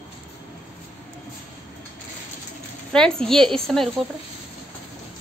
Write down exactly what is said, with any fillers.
friends ये इस समय रुको पर